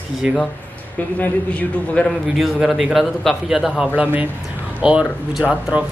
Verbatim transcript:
कीजिएगा, क्योंकि मैं भी कुछ यूट्यूब वगैरह में वीडियोस वगैरह देख रहा था तो काफ़ी ज़्यादा हावड़ा में और गुजरात तरफ